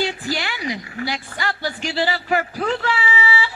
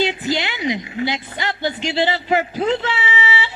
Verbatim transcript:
Etienne. Next up, let's give it up for Puba.